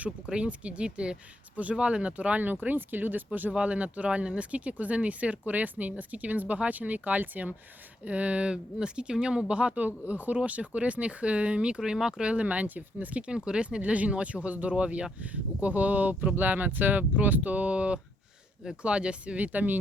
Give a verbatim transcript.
щоб українські діти споживали натурально, українські люди споживали натурально, наскільки козиний сир корисний, наскільки він збагачений кальцієм, наскільки в ньому багато хороших, корисних мікро- і макроелементів, наскільки він корисний для жіночого здоров'я, у кого проблеми. Це просто кладязь вітамінів.